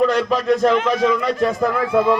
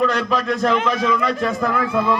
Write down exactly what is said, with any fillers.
కూడా ఏర్పాటు చేసే అవకాశాలు ఉన్నాయి, చేస్తానని సభ